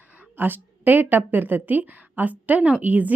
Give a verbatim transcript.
ಅಷ್ಟೇ ಟಫ್ ಇರ್ತೈತಿ. ಅಷ್ಟೇ ನಾವು ಈಸಿ